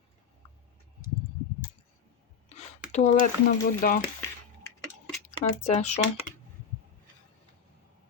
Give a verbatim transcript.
Туалетна вода. А це що?